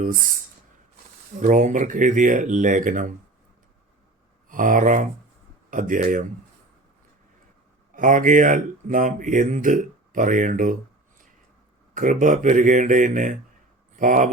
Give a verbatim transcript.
റോമർക്ക് എഴുതിയ ലേഖനം ആറാം അധ്യായം. ആകയാൽ നാം എന്ത് പറയേണ്ടു? കൃപ പെരുകേണ്ടതിന് പാപം